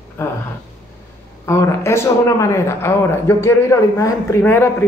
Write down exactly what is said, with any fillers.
Ajá. Ahora, eso es una manera. Ahora, yo quiero ir a la imagen primera, primera.